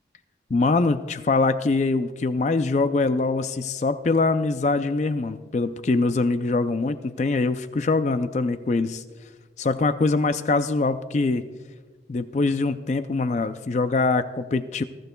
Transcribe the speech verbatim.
Mano, te falar que o que eu mais jogo é LoL, assim, só pela amizade mesmo, mano. Pelo, porque meus amigos jogam muito, não tem? Aí eu fico jogando também com eles. Só que uma coisa mais casual, porque depois de um tempo, mano, jogar competitivo